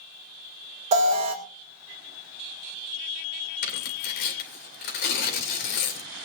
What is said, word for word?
(no speech)